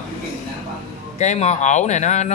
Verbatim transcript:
Cái mò ổ này nó, nó